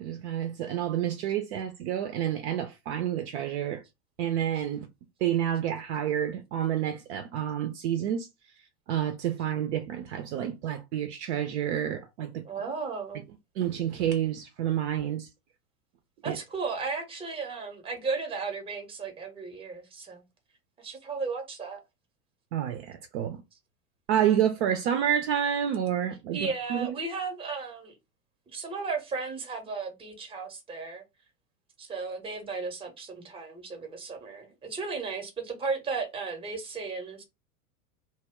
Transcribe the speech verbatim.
It just kind of, and all the mysteries it has to go, and then they end up finding the treasure, and then they now get hired on the next um seasons uh to find different types of like Blackbeard's treasure, like the oh. like, ancient caves for the Mayans. That's yeah. cool. I actually um I go to the Outer Banks like every year, so I should probably watch that. Oh yeah, it's cool. Uh you go for a summertime or like yeah, we have um some of our friends have a beach house there, so they invite us up sometimes over the summer. It's really nice, but the part that uh, they stay in is